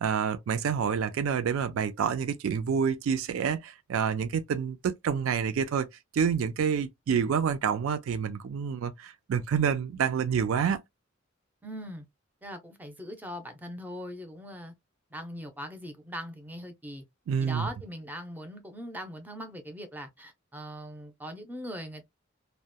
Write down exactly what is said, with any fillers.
Ờ, mạng xã hội là cái nơi để mà bày tỏ những cái chuyện vui, chia sẻ, ờ, những cái tin tức trong ngày này kia thôi, chứ những cái gì quá quan trọng á thì mình cũng, ơ, đừng có nên đăng lên nhiều quá. Ừm, tức là cũng phải giữ cho bản thân thôi chứ cũng, ơ, đăng nhiều quá cái gì cũng đăng thì nghe hơi kỳ. Thì đó, Ừm. thì mình đang muốn cũng đang muốn thắc mắc về cái việc là, ờ, có những người người